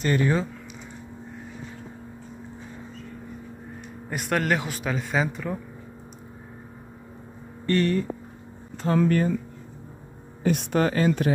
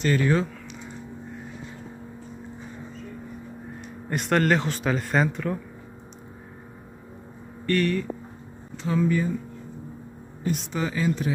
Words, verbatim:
Serio. Está lejos del centro y también está entre